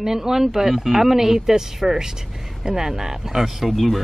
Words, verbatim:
mint one, but mm-hmm, I'm gonna mm. eat this first and then that. Oh, so blueberry.